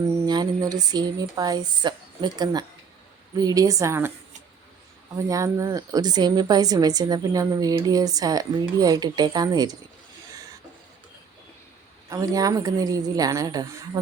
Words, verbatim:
ഞാനിന്നൊരു സേമിയ പായസം വെക്കുന്ന വീഡിയോസാണ്. അപ്പോൾ ഞാൻ ഒരു സേമിയ പായസം വെച്ചിരുന്ന പിന്നെ ഒന്ന് വീഡിയോസ് വീഡിയോ ആയിട്ട് ഇട്ടേക്കാമെന്ന് കരുതി. അപ്പോൾ ഞാൻ വെക്കുന്ന രീതിയിലാണ് കേട്ടോ. അപ്പോൾ